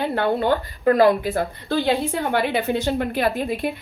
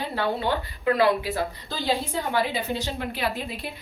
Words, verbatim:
Noun और pronoun के साथ। तो यहीं से हमारी डेफिनेशन बन के आती है। देखिए